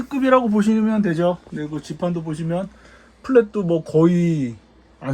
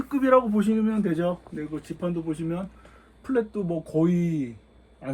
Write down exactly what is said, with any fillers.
급이라고 보시면 되죠. 네, 그 지판도 보시면 플랫도 뭐 거의